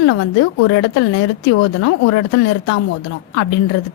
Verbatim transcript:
வந்து ஒரு இடத்துல நிறுத்தி ஓதணும், ஒரு இடத்துல நிறுத்தாம ஓதணும் அப்படின்றதுக்கு